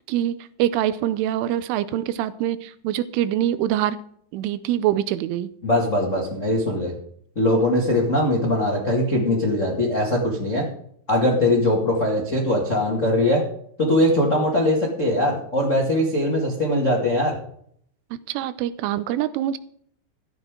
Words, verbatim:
कि एक आईफ़ोन गया और उस आईफ़ोन के साथ में वो जो किडनी उधार दी थी वो भी चली गई। बस बस बस मेरी सुन ले। लोगों ने सिर्फ ना मिथ बना रखा है कि किडनी चली जाती है, ऐसा कुछ नहीं है। अगर तेरी जॉब प्रोफाइल अच्छी है, तू अच्छा अर्न कर रही है, तो तू एक छोटा मोटा ले सकती है यार, और वैसे भी सेल में सस्ते मिल जाते हैं यार। अच्छा तो एक काम करना, तू मुझे